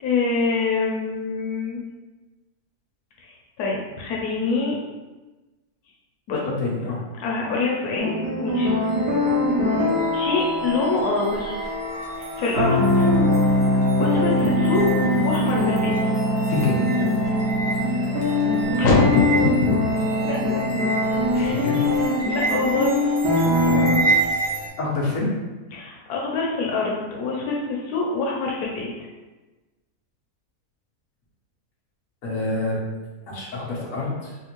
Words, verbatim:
آمم، طيب خلّيني بُص، اتفضلي اه. آه هاقول لك سؤال ماشي، شيء لونه أخضر في الأرض وأسود في السوق وأحمر في البيت. تيكت. لأ، لأ والله. اخضر فين؟ أخضر في الأرض وأسود في السوق وأحمر في البيت. آه. معلش، اخضر في الارض.